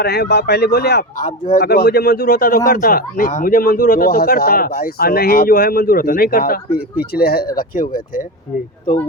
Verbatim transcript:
रहे हैं पहले बोले आप आप जो है अगर मुझे मंजूर होता तो करता, नहीं मुझे मंजूर होता तो करता, और नहीं जो है मंजूर होता नहीं करता। पिछले रखे हुए थे तो